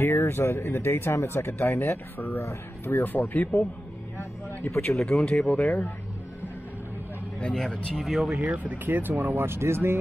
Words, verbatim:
Here's a, in the daytime, it's like a dinette for uh, three or four people. You put your lagoon table there. Then you have a T V over here for the kids who want to watch Disney.